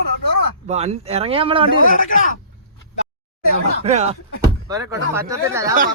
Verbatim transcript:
ഇറങ്ങിയ നമ്മളെ വണ്ടി പറ്റത്തില്ല.